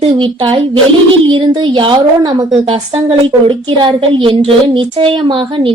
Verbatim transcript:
வைத்து விட்டாய். வெளியில் இருந்து யாரோ நமக்கு கஷ்டங்களை கொடுக்கிறார்கள் என்று நிச்சயமாக